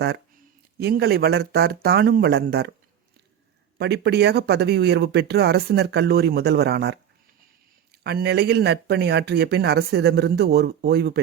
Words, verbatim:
வளர்த்தார். எங்களை வளர்த்தார், தானும் வளர்ந்தார். படிப்படியாக பதவி உயர்வு பெற்று அரசினர் கல்லூரி முதல்வரானார். அந்நிலையில் நட்பணி ஆற்றிய பின் அரசிடமிருந்து ஓய்வு பெற்றார்.